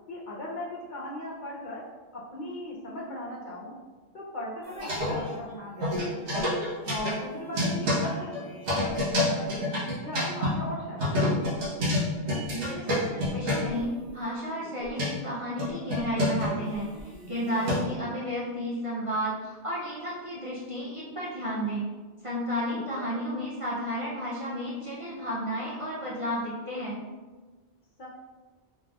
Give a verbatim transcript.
कि अगर मैं कुछ कहानियाँ पढ़कर अपनी समझ बढ़ाना चाहूँ तो पढ़ते समय भाषा और शैली कहानी की गहराई बढ़ाते हैं। किरदारों की अभिव्यक्ति, संवाद और लेखक की दृष्टि इन पर ध्यान दें। समकालीन कहानियों में साधारण भाषा में जटिल भावनाएं और बदलाव दिखते हैं।